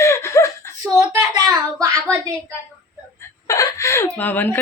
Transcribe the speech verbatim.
स्वतः बाबा देतात बाबांकडे